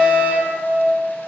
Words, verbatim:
(no speech)